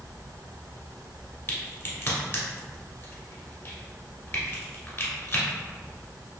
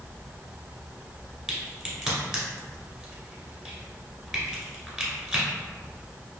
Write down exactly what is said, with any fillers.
(no speech)